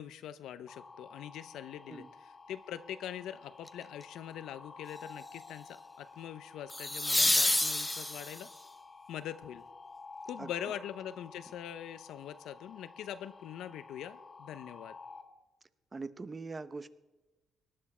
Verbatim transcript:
विश्वास वाढू शकतो आणि जे सल्ले दिलेत, हं. ते प्रत्येकाने जर आपापल्या आयुष्यामध्ये लागू केले, तर नक्कीच त्यांचा आत्मविश्वास, त्यांच्या मुलांचा आत्मविश्वास वाढायला मदत होईल. खूप बरं अगदी. वाटलं मला तुमच्याशी संवाद साधून. नक्कीच आपण पुन्हा भेटूया. धन्यवाद. आणि तुम्ही या गोष्टी